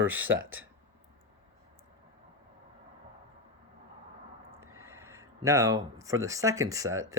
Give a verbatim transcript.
set. Now, for the second set,